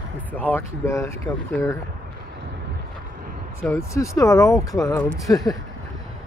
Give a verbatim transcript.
with the hockey mask up there. So it's just not all clowns.